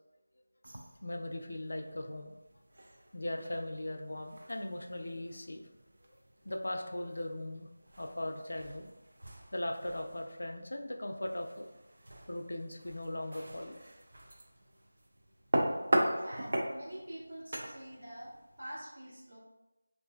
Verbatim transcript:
memory feel like a home. They are familiar, warm, and emotionally safe. The past holds the room of our childhood, the laughter of our friends, and the comfort of routines we no longer follow. Many people say the past feels slow.